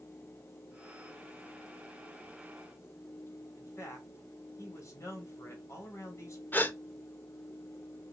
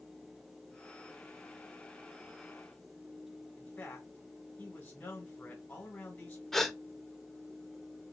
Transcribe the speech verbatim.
In fact, he was known for it all around these